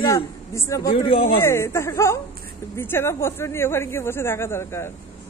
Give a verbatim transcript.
বিছানাপত্র নিয়ে দেখাও, বিছানাপত্র নিয়ে ওখানে গিয়ে বসে থাকা দরকার।